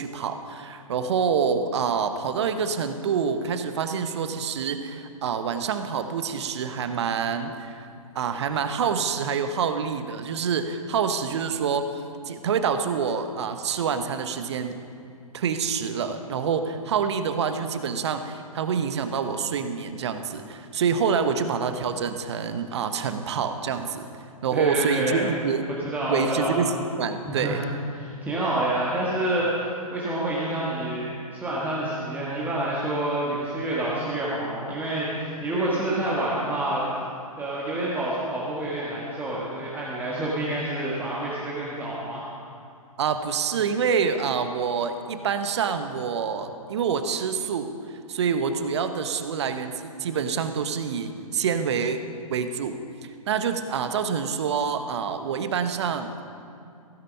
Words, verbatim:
去跑，然后啊、呃、跑到一个程度，开始发现说，其实啊、呃、晚上跑步其实还蛮啊还蛮耗时还有耗力的，就是耗时就是说它会导致我啊、呃、吃晚餐的时间推迟了，然后耗力的话就基本上它会影响到我睡眠这样子，所以后来我就把它调整成啊、呃、晨跑这样子。然后，所以就维持这个习惯，对，挺好的呀。但是为什么会影响你吃晚餐的时间呢？一般来说，你不是越早吃越好吗？因为你如果吃的太晚的话，呃，有点饱跑步会有点难受哎。所以按理来说，不应该是反而会吃得更早吗？啊、不是，因为啊、我一般上我因为我吃素，所以我主要的食物来源基基本上都是以纤维为主。那就啊、造成说啊、我一般上